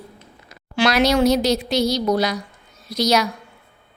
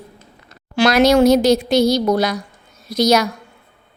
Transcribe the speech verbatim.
माँ ने उन्हें देखते ही बोला, रिया